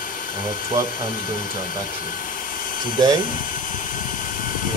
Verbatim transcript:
or twelve amps going to our battery. Today